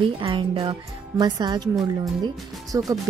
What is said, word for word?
And massage మోడ్లో ఉంది. So ఒక